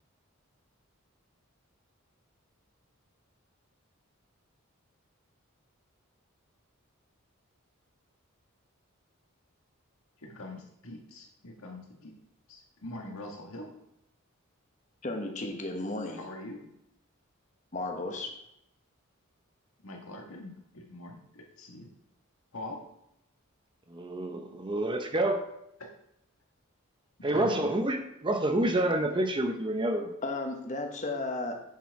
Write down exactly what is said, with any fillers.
Here comes the peeps. Here comes the peeps. Good morning, Russell Hill. Tony T, good morning. How are you? Marvelous. Mike Larkin, good morning. Good to see you. Paul? Uh, let's go. Hey, Russell, who, Russell, who's that in the picture with you in the other room? Um, that's uh,